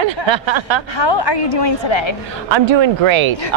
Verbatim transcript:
How are you doing today? I'm doing great.